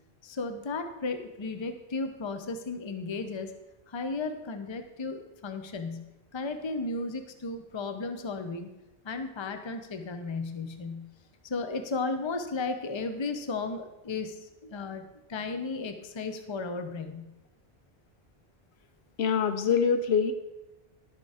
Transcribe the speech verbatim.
So that pre- predictive processing engages higher conjunctive functions, connecting music to problem solving and patterns recognition. So it's almost like every song is a tiny exercise for our brain. Yeah, absolutely.